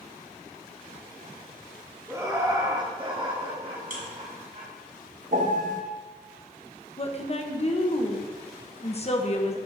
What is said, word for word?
What can I do? And Sylvia was